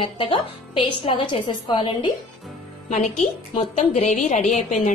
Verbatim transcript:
మెత్తగా పేస్ట్ లాగా చేసేసుకోవాలండి. మనకి మొత్తం గ్రేవీ రెడీ అయిపోయిందండి.